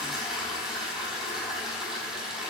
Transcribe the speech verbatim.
(no speech)